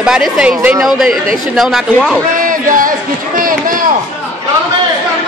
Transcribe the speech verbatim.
By this age, they know that they should know not to walk. Get your man, guys. Get your man now.